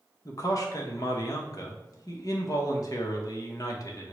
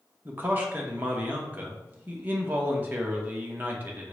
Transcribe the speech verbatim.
Lukashka and Maryanka he involuntarily united in